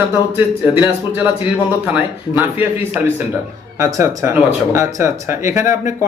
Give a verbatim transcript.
হচ্ছে দিনাজপুর জেলা চিরিরবন্দর থানায় নাফিয়া ফ্রি সার্ভিস সেন্টার। আচ্ছা আচ্ছা আচ্ছা আচ্ছা এখানে আপনি